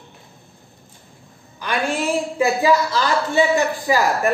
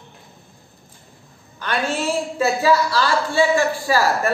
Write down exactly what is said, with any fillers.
आणि त्याच्या आतल्या कक्षा